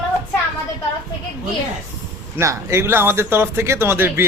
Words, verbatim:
হচ্ছে আমাদের তরফ থেকে গিফট না, এগুলো আমাদের তরফ থেকে তোমাদের